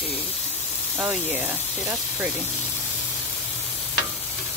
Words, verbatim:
cheese. Oh yeah, see, that's pretty.